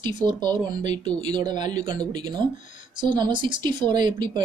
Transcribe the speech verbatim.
sixty-four power one by two இதோட value கண்டுபிடிக்கணும். So நம்ம சிக்ஸ்டி ஃபோரை எப்படி